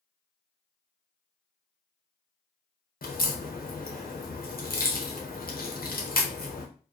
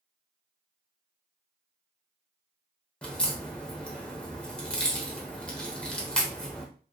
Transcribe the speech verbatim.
(no speech)